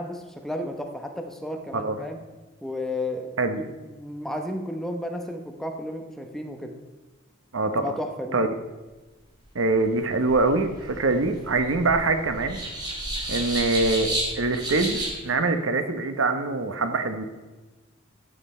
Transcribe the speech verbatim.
بص شكلها بيبقى تحفه حتى في الصور كمان، خلاص. فاهم؟ حلو. وعايزين كلهم بقى الناس اللي في القاعه كلهم يبقوا شايفين وكده، اه تبقى طبعا. تحفه دي. طيب، آه، دي حلوة قوي الفكرة دي. عايزين بقى حاجة كمان، ان الستيج نعمل الكراسي بعيد عنه حبة حلوين.